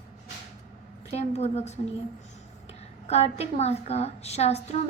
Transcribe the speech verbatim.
प्रेम पूर्वक सुनिए। कार्तिक मास का शास्त्रों